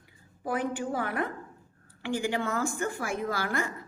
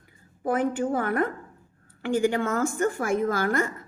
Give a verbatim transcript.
Point two ആണ്. ഇനി ഇതിൻ്റെ മാസ് ഫൈവ് ആണ്.